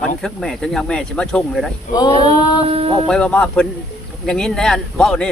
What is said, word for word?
พันทึกแม่ถึงยังแม่สิมาชงเลยได้โอ้ว่าไปว่ามาเพิ่นอย่างนี้ในอันเว้านี่